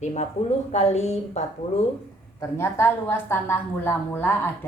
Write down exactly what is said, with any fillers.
lima puluh kali empat puluh. Ternyata luas tanah mula-mula ada